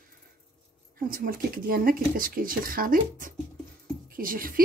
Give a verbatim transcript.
هانتوما الكيك ديالنا كيفاش كيجي الخليط، كيجي خفيف